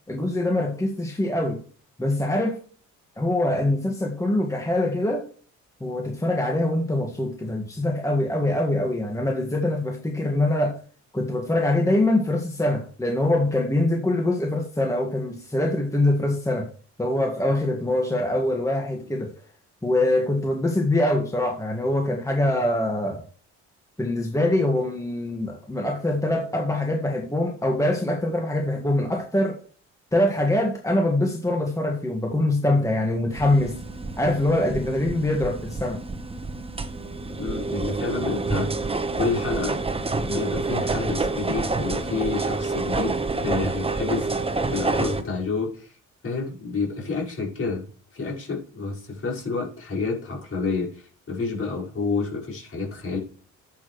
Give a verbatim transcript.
الجزء ده ما ركزتش فيه قوي، بس عارف، هو المسلسل كله كحالة كده، هو تتفرج عليها وانت مبسوط كده، يبسطك قوي قوي قوي قوي يعني. انا بالذات انا بفتكر ان انا كنت بتفرج عليه دايما في راس السنه، لان هو كان بينزل كل جزء في راس السنه، او كان من السلسلات اللي بتنزل في راس السنه، فهو في اواخر اتناشر اول واحد كده. وكنت بتبسط بيه قوي بصراحه يعني. هو كان حاجه بالنسبه لي، هو من من اكتر ثلاث اربع حاجات بحبهم، او بلاش من اكتر ثلاث اربع حاجات بحبهم، من اكتر ثلاث حاجات انا بتبسط وانا بتفرج فيهم، بكون مستمتع يعني ومتحمس، عارف اللي هو الادرينالين بيضرب في السما. هي فعلا كل حلقة بيبقى فيها حدث جديد، بيبقى فيه شخص جديد بيتحبس بالأحداث بتاع جو، فاهم؟ بيبقى فيه أكشن كده، في أكشن بس في نفس الوقت حاجات عقلانية، مفيش بقى وحوش، مفيش حاجات خيال،